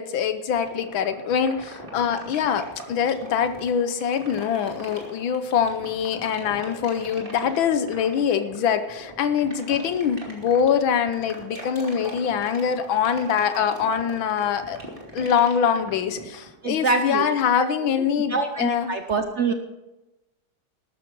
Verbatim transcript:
It's exactly correct. I mean, uh, yeah, that, that you said no, uh, you for me and I'm for you. That is very exact, and it's getting bored and it becoming very anger on that uh, on uh, long long days. If we Exactly. are having any, Now, even in uh, my personal